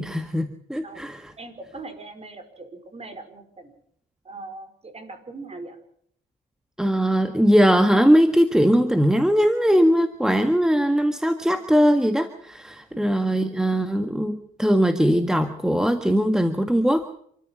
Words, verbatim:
Ờ, em cũng có thời gian em mê đọc truyện, cũng mê đọc ngôn tình. Ờ, chị đang đọc cuốn nào vậy? Ờ, giờ hả, mấy cái truyện ngôn tình ngắn ngắn đó em á, khoảng ờ, năm sáu chapter gì đó. Rồi ờ, thường là chị đọc của truyện ngôn tình của Trung Quốc.